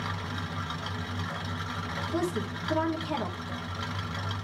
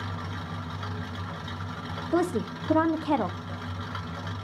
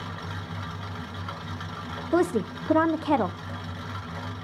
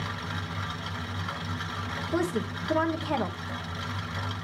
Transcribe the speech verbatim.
Lucy, put on the kettle.